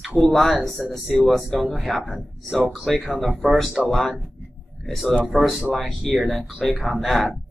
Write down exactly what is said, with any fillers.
two lines and see what's going to happen. So click on the first line. Okay, so the first line here, then click on that.